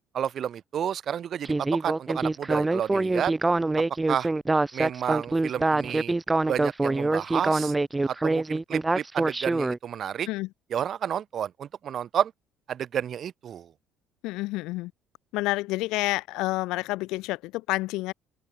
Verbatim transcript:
Kalau film itu sekarang juga jadi Cheesy patokan untuk anak Vulcan muda, gonna kalau for you, dilihat he gonna make you apakah sing the sex memang blues film bad ini hippies gonna go banyak for yang yours, he gonna membahas make you atau mungkin crazy, and klip-klip that's for adegannya sure. itu menarik, Mhm. ya orang akan nonton untuk menonton adegannya itu. Mhm mhm mhm. Menarik jadi kayak, eee, mereka bikin shot itu pancingan